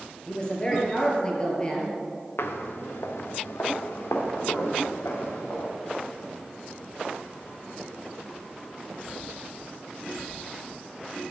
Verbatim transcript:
He was a very powerfully built man.